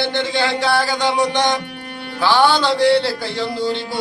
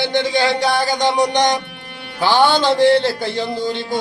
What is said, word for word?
ಹಂಗಾಗದ ಮುನ್ನ ಕಾಲವೇಲೆ ಕೈಯೊಂದೂರಿಗೂ